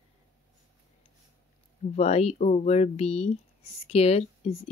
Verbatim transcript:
y over b square is